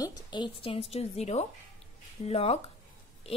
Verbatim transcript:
h tends to zero log